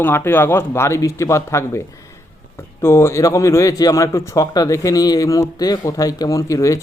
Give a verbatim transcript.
এবং আটই আগস্ট ভারী বৃষ্টিপাত থাকবে। তো এরকমই রয়েছে। আমরা একটু ছকটা দেখে নিই এই মুহূর্তে কোথায় কেমন কি রয়েছে।